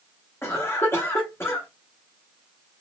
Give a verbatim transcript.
(no speech)